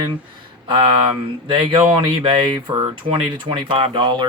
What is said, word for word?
Um, they go on eBay for twenty to twenty-five dollars.